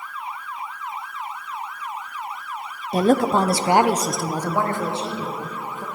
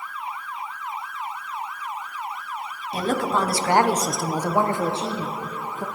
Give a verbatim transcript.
They look upon this gravity system as a wonderful achievement.